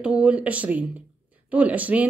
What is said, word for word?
طول عشرين، طول عشرين